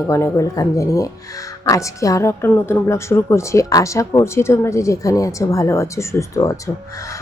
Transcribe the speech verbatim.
অনেক ওয়েলকাম জানিয়ে আজকে আরও একটা নতুন ব্লগ শুরু করছি। আশা করছি তোমরা যে যেখানে আছো ভালো আছো, সুস্থ আছো।